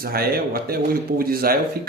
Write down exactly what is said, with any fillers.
Israel, até hoje o povo de Israel fica